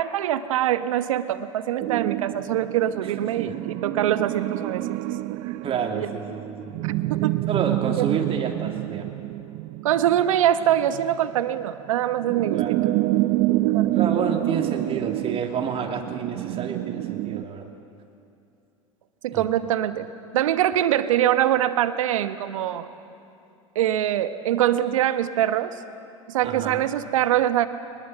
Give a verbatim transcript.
encanta viajar, no es cierto, me fascina estar en mi casa, solo quiero subirme y, y tocar los asientos suavecitos. Claro, sí, sí. Solo con subirte ya estás, digamos. Con subirme ya estoy, así no contamino, nada más es mi gustito. Claro, claro, bueno, tiene sentido, si vamos a gastos innecesarios tiene sentido, la verdad. Sí, completamente. También creo que invertiría una buena parte en como, eh, en consentir a mis perros, o sea, que Ajá. sean esos perros, ya sea,